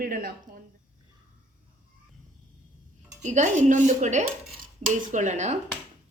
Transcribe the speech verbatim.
ಬಿಡೋಣ. ಈಗ ಇನ್ನೊಂದು ಕಡೆ ಬೇಯಿಸ್ಕೊಳ್ಳೋಣ.